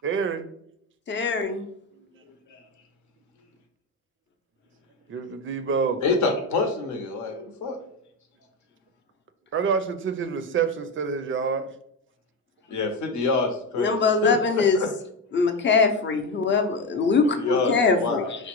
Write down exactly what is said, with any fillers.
Terry. Terry. Here's the Debo. They thought to punch the nigga. Like, what the fuck? I know I should have took his reception instead of his yards. Yeah, fifty yards. Number eleven is McCaffrey. Whoever. Luke McCaffrey.